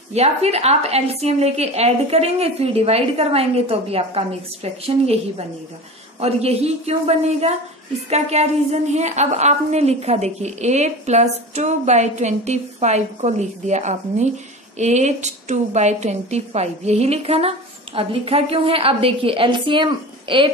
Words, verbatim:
या फिर आप एलसीएम लेके ऐड करेंगे फिर डिवाइड करवाएंगे तो भी आपका मिक्स फ्रैक्शन यही बनेगा। और यही क्यों बनेगा, इसका क्या रीजन है। अब आपने लिखा, देखिए eight plus two by twenty five को लिख दिया आपने eight two by twenty five, यही लिखा ना। अब लिखा क्यों है, अब देखिए एलसीएम एट